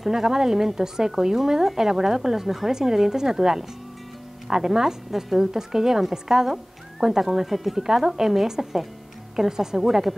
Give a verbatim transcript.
Una gama de alimentos seco y húmedo elaborado con los mejores ingredientes naturales. Además, los productos que llevan pescado cuentan con el certificado M S C, que nos asegura que